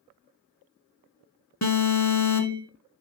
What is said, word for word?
(no speech)